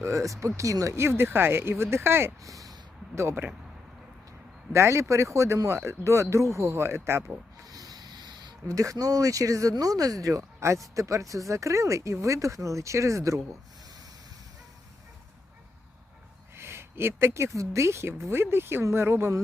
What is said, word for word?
спокійно і вдихає, і видихає, добре. Далі переходимо до другого етапу. Вдихнули через одну ноздрю, а тепер цю закрили і видихнули через другу. І таких вдихів, видихів ми робимо